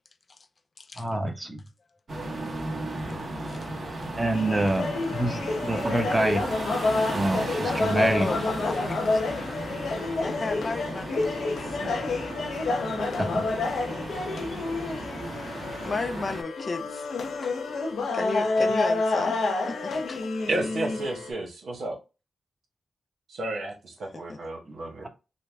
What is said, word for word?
Ah, I see. And uh, who's the other guy, uh, mister Mary? Uh, married man. Married man with kids. Can you can you answer? Yes, yes, yes, yes. What's up? Sorry, I had to step away for a little bit.